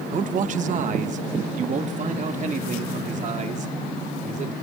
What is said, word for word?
Don't watch his eyes. You won't find out anything from his eyes. He's a